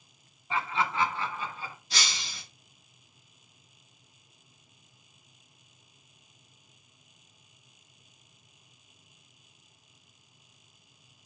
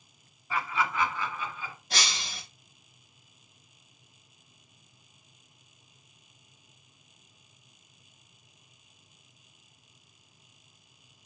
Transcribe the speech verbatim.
(no speech)